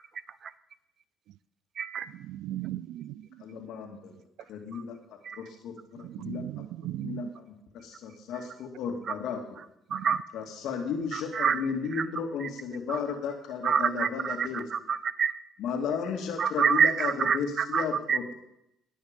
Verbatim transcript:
Kalabamba, Radila Katosko, Radila Apodila Amprasasasko Orbarado, Trasalija Armelitro on Celebarda Caradalabada Des, Malanja Cradila Ardesia Pro,